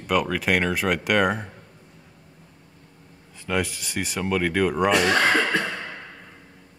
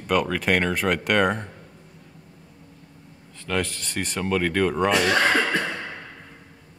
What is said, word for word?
belt retainers right there. It's nice to see somebody do it right.